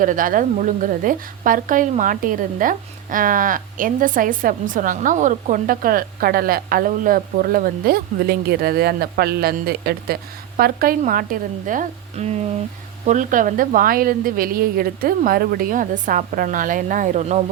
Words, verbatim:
அதாவது முழுங்குறது. பற்களில் மாட்டியிருந்த எந்த சைஸ் அப்படின்னு சொல்கிறாங்கன்னா ஒரு கொண்ட க கடலை அளவுள்ள பொருளை வந்து விழுங்கிறது அந்த பல்லேருந்து எடுத்து. பற்களில் மாட்டியிருந்த பொருட்களை வந்து வாயிலிருந்து வெளியே எடுத்து மறுபடியும் அதை சாப்பிட்றனால என்ன ஆயிரும், நோம்பு